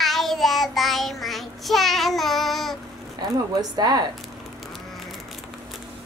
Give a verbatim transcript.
Subscribe to my channel. Emma, what's that?